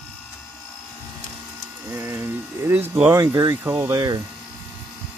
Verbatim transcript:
And it is blowing very cold air.